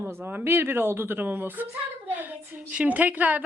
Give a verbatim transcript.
O zaman bir bir oldu durumumuz. Kurtardı buraya getirmiş. Şimdi tekrar